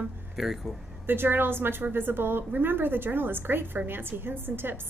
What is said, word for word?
Very cool. The journal is much more visible. Remember, the journal is great for Nancy hints and tips.